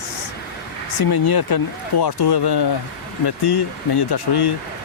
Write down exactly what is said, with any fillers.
si me një kanë po ashtu edhe me ti, me një dashuri